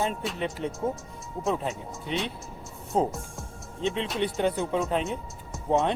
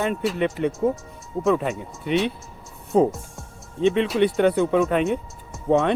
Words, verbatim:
and फिर left leg को ऊपर उठाएंगे, थ्री फोर, ये बिल्कुल इस तरह से ऊपर उठाएंगे, वन